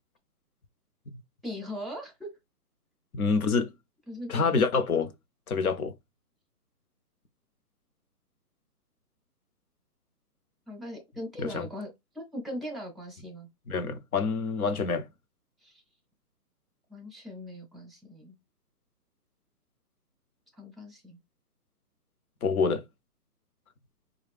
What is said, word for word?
笔盒？嗯，不是，不是笔它比较盒。薄，它比较薄。长方形跟电有想脑有关，跟电脑有关系吗？没有没有，完完全没有。完全没有关系。长方形。薄薄的。